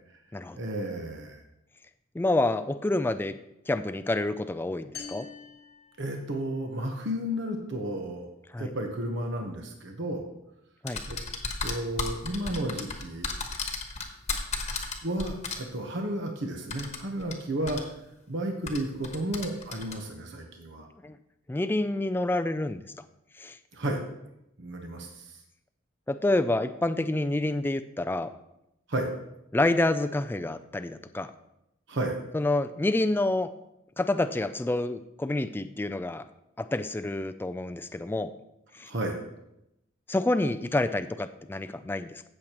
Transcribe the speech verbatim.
なるほど。ええ。今はお車でキャンプに行かれることが多いんですか？えっと、真冬になると、はい。やっぱり車なんですけど、はい。えっと、今の時期は、えっと、春秋ですね。春秋はバイクで行くこともありますね、最近は。二輪に乗られるんですか？はい、乗ります。例えば、一般的に二輪で言ったら、はい、ライダーズカフェがあったりだとか、はい。その二輪の方たちが集うコミュニティっていうのがあったりすると思うんですけども、はい。そこに行かれたりとかって何かないんですか？